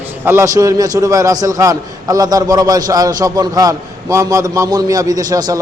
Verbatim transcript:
আল্লাহ সোহেল মিয়া ছোটো ভাই রাসেল খান, আল্লাহ তার বড় ভাই স্বপন খান, মোহাম্মদ মামুন মিয়া বিদেশে আছে।